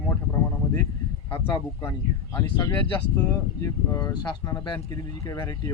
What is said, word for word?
मोठ्या प्रमाणामध्ये हा चाबुक आणि आणि सगळ्यात जास्त जी शासनानं बॅन केलेली जी काही व्हरायटी